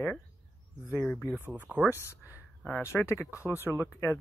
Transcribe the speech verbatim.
There, very beautiful, of course. Uh, so I take a closer look at